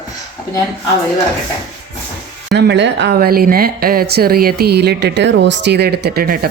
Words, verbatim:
അപ്പോൾ ഞാൻ അവൽ വറക്കട്ടെ. നമ്മൾ അവലിനെ ചെറിയ തീയിലിട്ടിട്ട് റോസ്റ്റ് ചെയ്തെടുത്തിട്ടുണ്ട് കേട്ടോ.